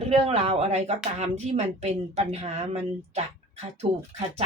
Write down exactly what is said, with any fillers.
เรื่องราวอะไรก็ตามที่มันเป็นปัญหามันจะถูกขจัด